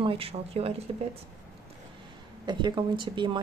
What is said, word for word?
might shock you a little bit if you're going to be my